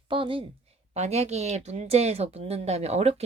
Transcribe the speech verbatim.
십 번은 만약에 문제에서 묻는다면 어렵게